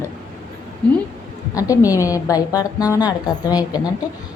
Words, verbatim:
అంటే మేమే భయపడుతున్నామని ఆడికి అర్థమైపోయింది. అంటే